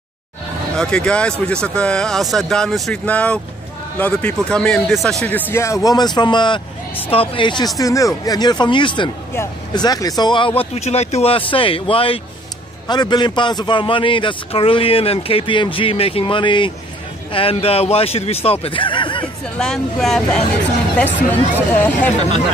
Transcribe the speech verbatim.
Okay guys, we're just at the outside Downing Street now. A lot of people come in. This actually, this yeah, a woman's from uh, Stop H is Too New, and you're from Houston. Yeah. Exactly. So, uh, what would you like to uh, say? Why one hundred billion pounds of our money? That's Carillion and K P M G making money, and uh, why should we stop it? It's a land grab and it's an investment uh, heaven.